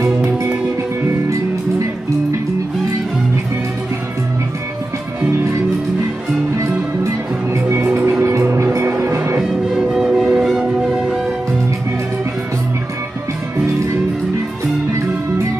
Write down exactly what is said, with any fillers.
(no speech)